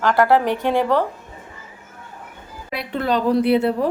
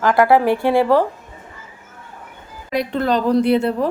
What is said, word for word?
আটাটা মেখে নেব। একটু লবণ দিয়ে দেব।